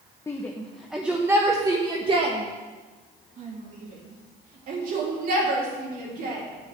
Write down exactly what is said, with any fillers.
Leaving, and you'll never see me again. I'm leaving, and you'll never see me again.